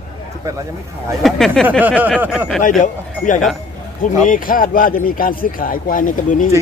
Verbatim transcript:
สิบแปดล้านยังไม่ขายไม่เดี๋ยวผู้ใหญ่ครับพรุ่งนี้คาดว่าจะมีการซื้อขายควายในกระบือนี้